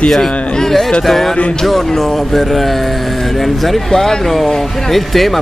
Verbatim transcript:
Sì, in diretta, hanno un giorno per eh, realizzare il quadro e il tema